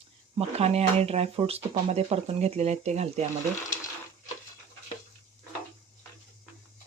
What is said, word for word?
मखाने आणि ड्रायफ्रूट्स तुपामध्ये परतून घेतलेले आहेत ते घालते यामध्ये.